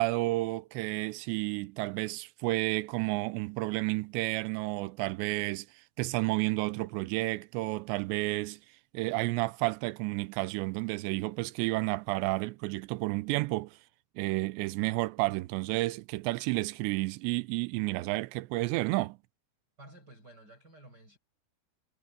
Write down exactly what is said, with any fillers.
Dado que si tal vez fue como un problema interno, o tal vez te estás moviendo a otro proyecto, tal vez eh, hay una falta de comunicación donde se dijo pues que iban a parar el proyecto por un tiempo, eh, es mejor, parce. Entonces, ¿qué tal si le escribís y, y, y miras a ver qué puede ser, no? Parce, pues bueno, ya que me lo mencionas.